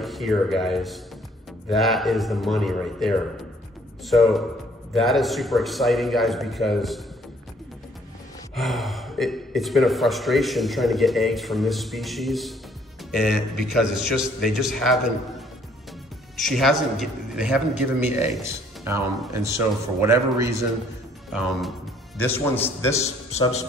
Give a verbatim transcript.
here, guys, that is the money right there. So that is super exciting, guys, because it, it's been a frustration trying to get eggs from this species, and because it's just, they just haven't, she hasn't, they haven't given me eggs. Um, and so for whatever reason, um, this one's, this sub,